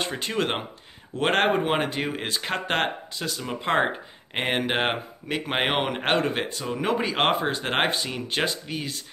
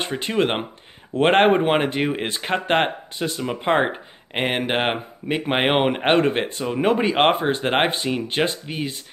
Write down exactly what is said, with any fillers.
for two of them. What I would want to do is cut that system apart and uh, make my own out of it. So nobody offers that I've seen just these